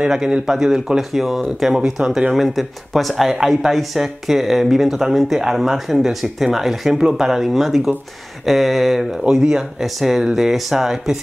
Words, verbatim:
Era que en el patio del colegio que hemos visto anteriormente, pues hay, hay países que eh, viven totalmente al margen del sistema. El ejemplo paradigmático eh, hoy día es el de esa especie